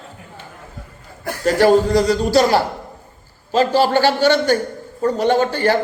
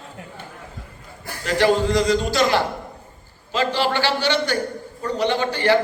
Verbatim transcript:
त्याच्या उतरला, पण तो आपलं काम करत नाही. पण मला वाटतं या